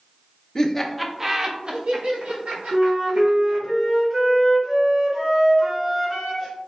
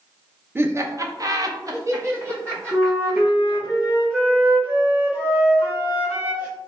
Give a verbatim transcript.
(no speech)